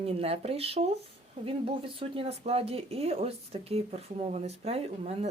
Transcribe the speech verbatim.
не прийшов, він був відсутній на складі. І ось такий парфумований спрей у мене